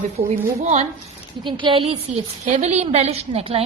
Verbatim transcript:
Before we move on, you can clearly see it's heavily embellished neckline.